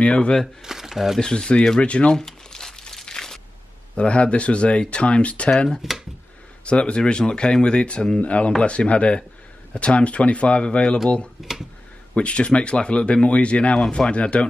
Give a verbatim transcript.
me over. Uh, this was the original that I had. This was a times ten, so that was the original that came with it, and Alan, bless him, had a, a times twenty-five available, which just makes life a little bit more easier now. I'm finding I don't